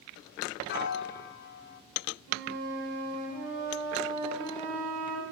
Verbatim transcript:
(no speech)